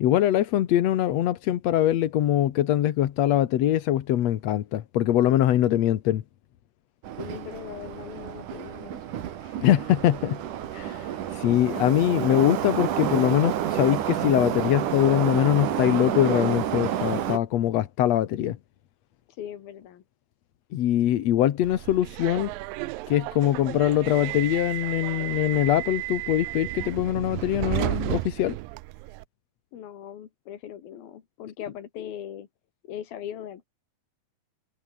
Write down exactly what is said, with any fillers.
Igual el iPhone tiene una, una opción para verle como qué tan desgastada la batería y esa cuestión me encanta, porque por lo menos ahí no te mienten. Sí, pero la verdad no me gusta mucho. Sí, a mí me gusta porque por lo menos sabéis que si la batería está durando menos no estáis loco y realmente está, está como gastada la batería. Sí, es verdad. Y igual tiene solución que es como comprar la otra batería en, en- en el Apple, tú podéis pedir que te pongan una batería nueva oficial. No, prefiero que no, porque aparte ya he sabido de